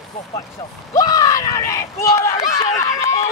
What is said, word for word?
Go on, back yourself. Go on, Harry! Go on, Harry! Go on, Harry!